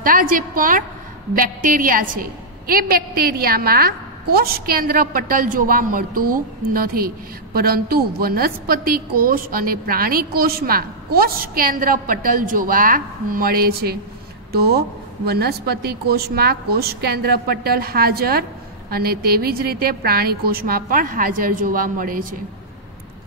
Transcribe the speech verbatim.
જે પણ બેક્ટેરિયા છે એ બેક્ટેરિયામાં કોષ કેન્દ્ર પટલ જોવા મળતું નથી, પરંતુ વનસ્પતિ કોષ અને પ્રાણી કોષમાં કોષ કેન્દ્ર પટલ જોવા મળે છે. તો વનસ્પતિ કોષમાં કોષ કેન્દ્ર પટલ હાજર અને તેવી જ રીતે પ્રાણી કોષમાં પણ હાજર જોવા મળે છે.